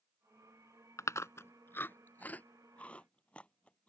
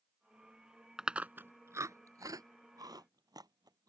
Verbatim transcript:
(no speech)